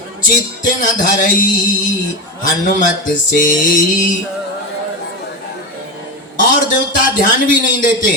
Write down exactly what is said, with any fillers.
चित्त न धरई हनुमत से। और देवता ध्यान भी नहीं देते।